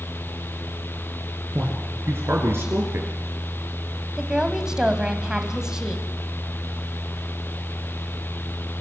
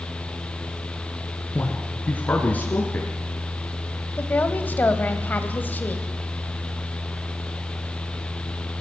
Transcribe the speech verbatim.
Why, you've hardly spoken. The girl reached over and patted his cheek.